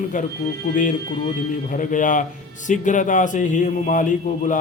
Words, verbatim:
कर कुबेर क्रोध में भर गया। शीघ्रता से हेममाली को बुला